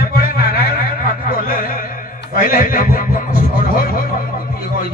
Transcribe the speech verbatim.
बोले नारायण बाबू बोले पहले प्रभु को स्वर हो